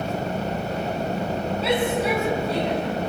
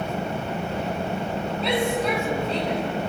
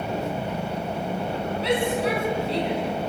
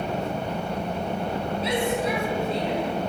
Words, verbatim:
Mister Phoenix.